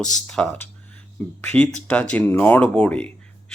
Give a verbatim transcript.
অবস্থার ভিতটা যে নড়বড়ে